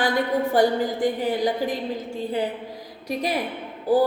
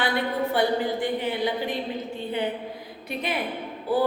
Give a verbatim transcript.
खाने को फल मिलते हैं, लकड़ी मिलती है, ठीक है। और